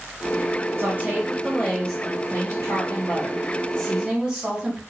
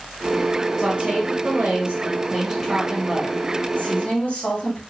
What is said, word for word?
Sauté the fillets of plain tartar and butter, seasoning with salt and